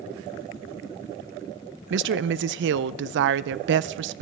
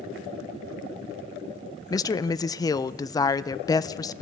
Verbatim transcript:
Mister and Missus Hill desire their best